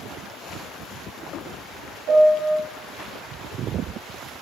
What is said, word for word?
(no speech)